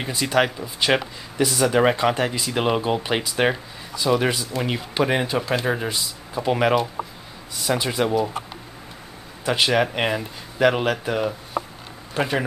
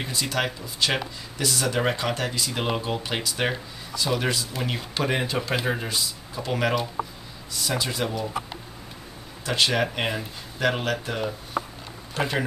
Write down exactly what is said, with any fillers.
You can see type of chip. This is a direct contact. You see the little gold plates there. So there's, when you put it into a printer, there's a couple metal sensors that will touch that, and that'll let the printer know